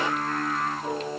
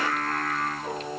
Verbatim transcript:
(no speech)